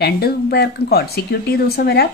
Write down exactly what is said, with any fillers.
രണ്ട് പേർക്കും കോൺസിക്യൂട്ടീവ് ദിവസം വരാം,